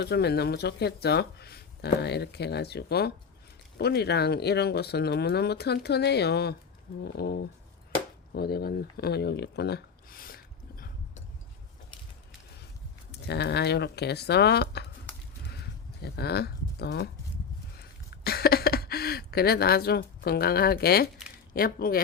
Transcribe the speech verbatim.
주면 너무 좋겠죠. 자, 이렇게 해가지고 뿌리랑 이런 것은 너무너무 튼튼해요. 어, 어, 어디 갔나? 어, 여기 있구나. 자, 이렇게 해서 제가 또 그래도 아주 건강하게 예쁘게